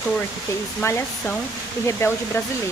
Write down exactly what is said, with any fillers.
que fez Malhação e Rebelde Brasileiro.